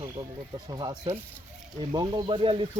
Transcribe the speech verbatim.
কর্মকর্তা সহ আছেন। এই মঙ্গলবাড়িয়া লিচু